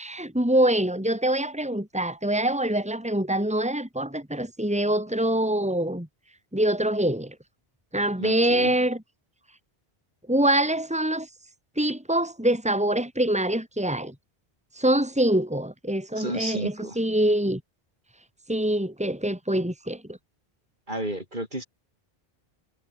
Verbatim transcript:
Bueno, yo te voy a preguntar, te voy a devolver la pregunta, no de deportes, pero sí de otro, de otro género. A Ok. ver, ¿cuáles son los tipos de sabores primarios que hay? Son cinco, eso, Son eh, eso cinco. sí, sí te, te voy diciendo. A ver, creo que es